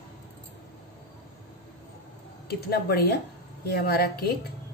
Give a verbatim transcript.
कितना बढ़िया ये हमारा केक